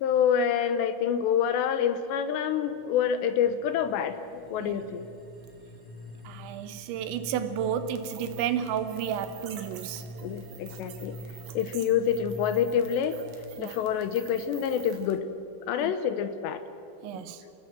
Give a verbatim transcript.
So, and I think overall, Instagram, what it is good or bad? What do you think? I say it's a both. It's depend how we have to use. Yes, exactly. If you use it in positively, the Yeah. for education, then it is good, or else it is bad. Yes.